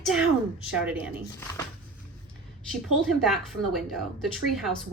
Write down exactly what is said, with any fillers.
Down, shouted Annie. She pulled him back from the window. The treehouse